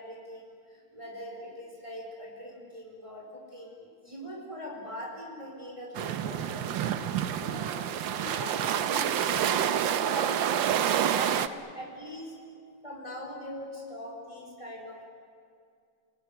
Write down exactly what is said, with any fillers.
everything, whether it is like a drinking or cooking, even for a bathing, we need a clean water. At least from now they would stop these kind of